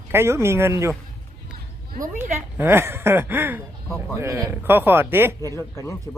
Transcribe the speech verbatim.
ใครอยู่มีเงินอยู่บ่มีเด้อข้อขอดข้อขอดดิเห็นรถกันยังสิ